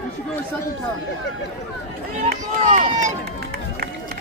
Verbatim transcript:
You should go a second time.